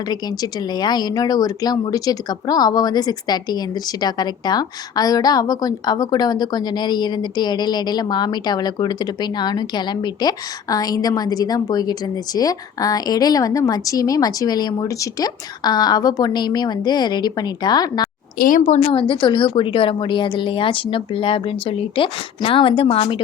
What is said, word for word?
நாலரைக்கு எந்திச்சிட்டேன் இல்லையா, என்னோட ஒர்க்லாம் முடிச்சதுக்கப்புறம் அவள் வந்து சிக்ஸ் தேர்ட்டிக்கு எந்திரிச்சிட்டா கரெக்டாக. அதோட அவள் கொஞ்சம் அவள் கூட வந்து கொஞ்சம் நேரம் இருந்துட்டு இடையில இடையில மாமிட்ட அவளை கொடுத்துட்டு போய் நானும் கிளம்பிட்டு இந்த மாதிரி தான் போய்கிட்டு இருந்துச்சு. இடையில வந்து மச்சியுமே மச்சி வேலையை முடிச்சுட்டு அவள் பொண்ணையுமே வந்து ரெடி பண்ணிட்டா. நான் என் பொண்ணை வந்து தொழுகை கூட்டிகிட்டு வர முடியாது இல்லையா, சின்ன பிள்ளை அப்படின்னு சொல்லிட்டு நான் வந்து மாமிட்ட